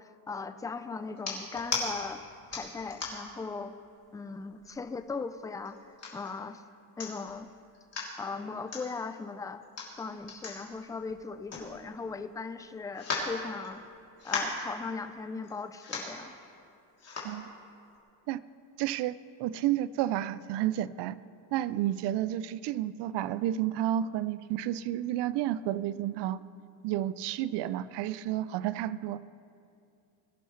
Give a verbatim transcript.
呃加上那种干的海带，然后嗯切些豆腐呀，啊、呃、那种呃蘑菇呀什么的放进去，然后稍微煮一煮，然后我一般是配上呃烤上两片面包吃这样。嗯，那就是我听着做法好像很简单，那你觉得就是这种做法的味增汤和你平时去日料店喝的味增汤有区别吗？还是说好像差不多？